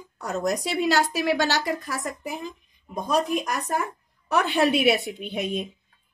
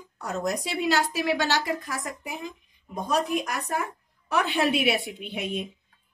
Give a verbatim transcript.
और वैसे भी नाश्ते में बनाकर खा सकते हैं। बहुत ही आसान और हेल्दी रेसिपी है ये।